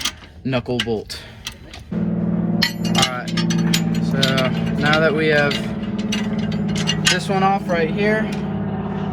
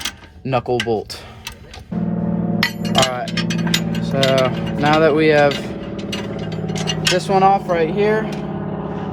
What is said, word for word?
knuckle bolt. Alright, so now that we have this one off right here,